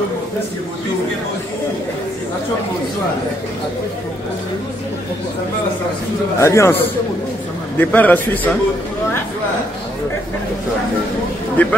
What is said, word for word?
Alliance. Départ à Suisse, hein? Ouais. Départ